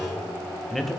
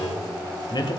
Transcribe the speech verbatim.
nette